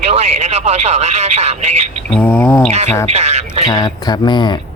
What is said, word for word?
ด้วยแล้วก็พศก็ห้าสามเลยค่ะอ๋อครับครับครับแม่